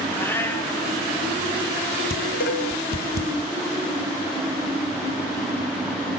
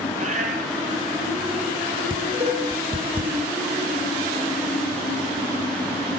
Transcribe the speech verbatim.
(no speech)